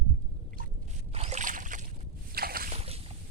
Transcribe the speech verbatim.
(no speech)